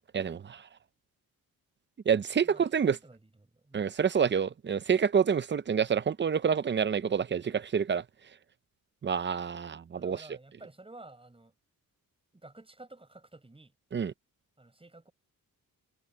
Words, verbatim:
いやでもな。いや、性格を全部、うん、それそうだけど、性格を全部ストレートに出したら本当にろくなことにならないことだけは自覚してるから。まあ、どうしよう。やっぱりそれは、あの、学知化とか書くときに、うん。あの性格を